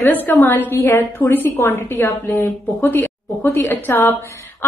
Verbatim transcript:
रस कमाल की है, थोड़ी सी क्वांटिटी आप लें, बहुत ही बहुत ही अच्छा आप